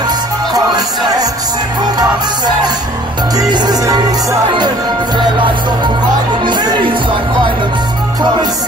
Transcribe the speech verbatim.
Common sense, simple common sense. Jesus ain't excited. If their lives don't provide, then you say it's like violence. Common sense.